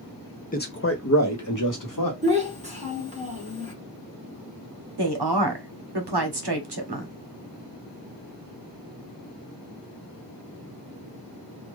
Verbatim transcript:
It's quite right and justified. They are, replied Striped Chipmunk.